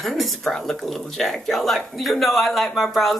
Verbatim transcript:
This brow look a little jacked. Y'all like, you know I like my brows